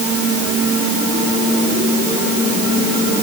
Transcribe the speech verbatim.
(no speech)